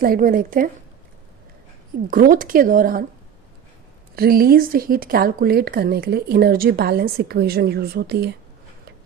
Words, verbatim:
Slide में देखते हैं। ग्रोथ के दौरान रिलीज्ड हीट कैलकुलेट करने के लिए एनर्जी बैलेंस इक्वेशन यूज होती है।